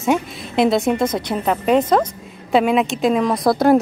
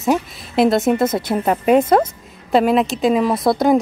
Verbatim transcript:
¿eh? En doscientos ochenta pesos. También aquí tenemos otro en